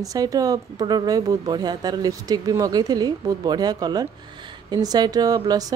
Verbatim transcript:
insight product बहुत बढ़िया तार लिपस्टिक भी मगई थी बहुत बढ़िया कलर इनसाइट ब्लशर